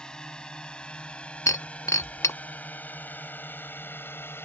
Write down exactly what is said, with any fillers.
(no speech)